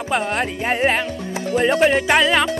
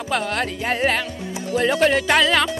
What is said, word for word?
Well, look at the talent.